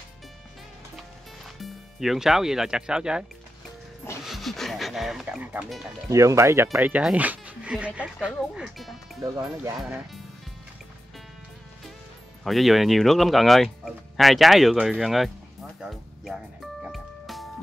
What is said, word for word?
Dượng sáu vậy là chặt sáu trái. Nè, cầm, cầm đi. Dượng bảy chặt bảy trái. Dừa này tới cử uống được chưa ta? Được rồi, nó dạ rồi nè. Hồi trái dừa này nhiều nước lắm Cần ơi. Ừ. Hai trái được rồi Cần ơi. Đó, trời, dạ này nè.